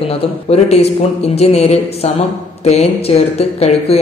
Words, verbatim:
ഒരു ടീസ്പൂൺ ഇഞ്ചി നീരിൽ സമം തേൻ ചേർത്ത് കഴിക്കുക.